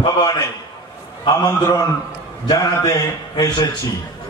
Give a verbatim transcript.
ভবনে আমন্ত্রণ জানাতে এসেছি।